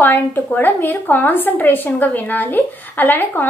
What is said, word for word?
Point కూడా మీరు concentration గా వినాలి. అలానే